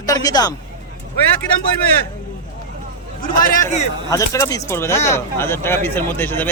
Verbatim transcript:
এটার কি দাম? ওই একই দাম পড়বে, হাজার টাকা পিস পড়বে, তাই তো? হাজার টাকা পিসের মধ্যে এসে যাবে।